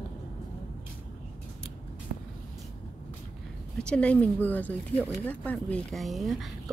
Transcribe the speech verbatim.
Ở trên đây mình vừa giới thiệu với các bạn về cái